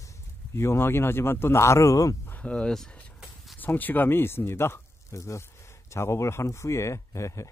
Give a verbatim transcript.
위험하긴 하지만 또 나름 어, 성취감이 있습니다. 그래서 작업을 한 후에